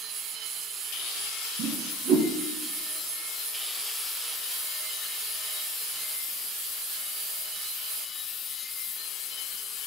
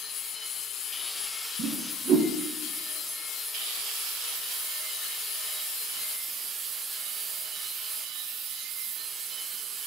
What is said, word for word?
(no speech)